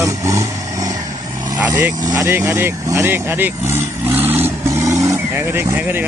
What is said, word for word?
adik adik adik adik adik adik adik adik